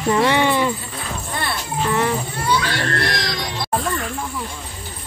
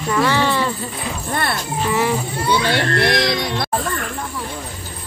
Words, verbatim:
À. À.